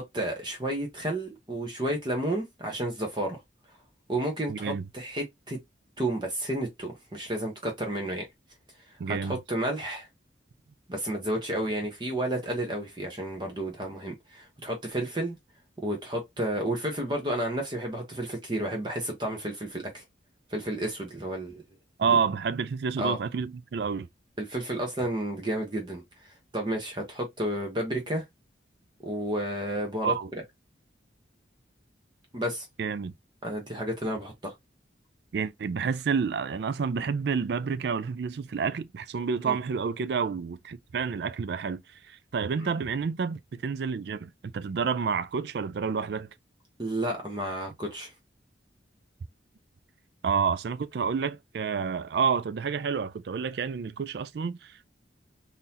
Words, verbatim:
تحط شوية خل وشوية ليمون عشان الزفارة، وممكن جامد. تحط حتة توم، بس سن التوم مش لازم تكتر منه يعني. جامد. هتحط ملح بس ما تزودش قوي يعني فيه، ولا تقلل قوي فيه عشان برضو ده مهم. وتحط فلفل، وتحط والفلفل برضو انا عن نفسي بحب احط فلفل كتير، بحب احس بطعم الفلفل في الاكل. فلفل اسود اللي هو ال... اه بحب الفلفل الاسود أوي، في اه الاكل بيكون حلو قوي. الفلفل اصلا جامد جدا. طب ماشي، هتحط بابريكا وبهارات اه فراخ بس. جامد. انا دي حاجات اللي انا بحطها. يعني بحس ال... انا اصلا بحب البابريكا والفلفل الاسود في الاكل، بحسهم بيدوا طعم مم. حلو قوي كده، وتحس فعلا ان الاكل بقى حلو. طيب انت بما ان انت بتنزل الجيم، انت بتتدرب مع كوتش ولا بتتدرب لوحدك؟ لا، مع كوتش. اه اصل انا كنت هقول لك اه آه، طب دي حاجه حلوه، كنت اقول لك يعني ان الكوتش اصلا